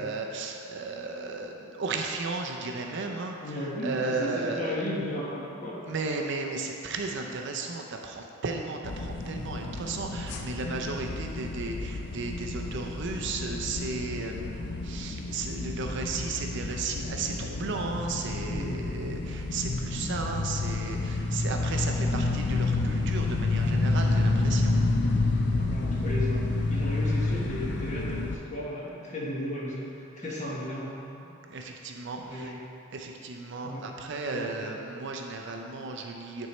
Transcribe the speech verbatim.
euh, euh, horrifiant, je dirais même. Hein. Euh, mais mais, mais c'est très intéressant, t'apprends tellement, t'apprends tellement. Et de toute façon, mais la majorité des, des, des, des auteurs russes, c'est, c'est leurs récits, c'est des récits assez troublants. Hein. C'est, c'est plus ça. C'est, c'est, après, ça fait partie de leur culture de manière générale, j'ai l'impression. Très sanglant. Effectivement, effectivement. Après, euh, moi généralement, je lis